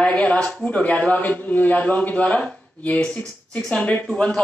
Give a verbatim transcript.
गया राष्ट्रकूट और यादवा के यादवाओं के द्वारा ये six six hundred to one thousand